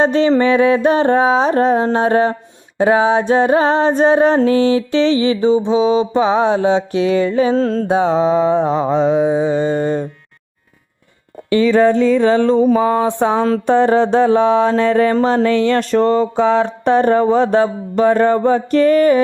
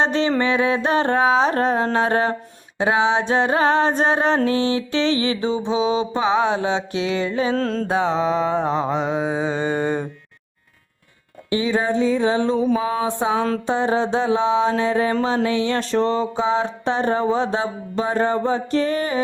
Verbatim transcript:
The ಮೆರೆದರಾರ ನರ ರಾಜರಾಜರ ನೀತಿ ಇದು ಭೋಪಾಲ ಕೇಳೆಂದ. ಇರಲಿರಲು ಮಾಸಾಂತರದಲ ನೆರೆ ಮನೆಯ ಶೋಕಾರ್ತರವದಬ್ಬರವ ಕೇ